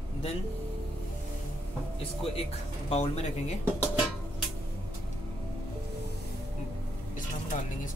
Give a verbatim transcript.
then इसको एक bowl में रखेंगे, इसमें हम डाल लेंगे